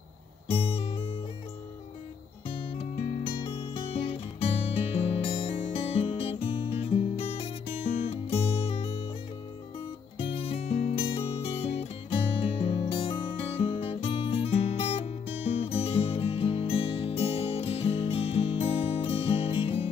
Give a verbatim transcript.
(no speech)